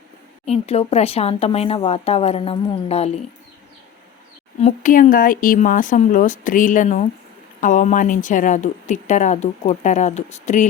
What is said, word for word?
ఇంట్లో ప్రశాంతమైన వాతావరణం ఉండాలి. ముఖ్యంగా ఈ మాసంలో స్త్రీలను అవమానించరాదు, తిట్టరాదు, కొట్టరాదు. స్త్రీ